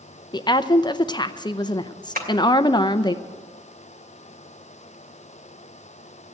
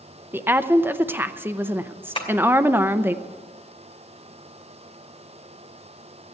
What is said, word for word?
The advent of the taxi was announced, and arm in arm they